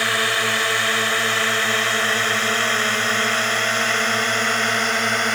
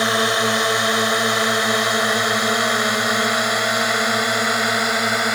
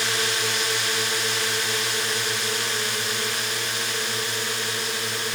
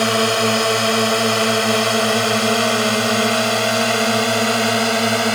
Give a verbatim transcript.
(no speech)